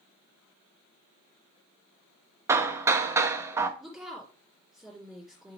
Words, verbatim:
"Look out!" suddenly exclaimed